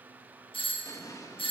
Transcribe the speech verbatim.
(no speech)